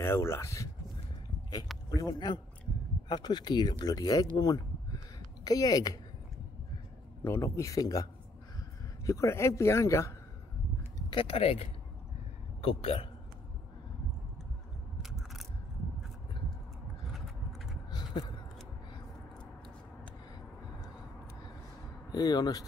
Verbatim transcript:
Now, lass. Eh? What do you want now? After us, give you the bloody egg, woman. Get your egg. No, not my finger. You've got an egg behind you. Get that egg. Good girl. Hey, honest.